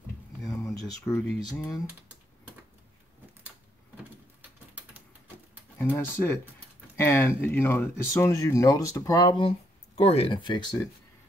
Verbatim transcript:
Then I'm going to just screw these in. And that's it. And, you know, as soon as you notice the problem, go ahead and fix it.